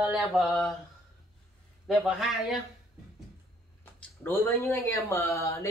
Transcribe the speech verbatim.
level level hai nhé. Đối với những anh em mà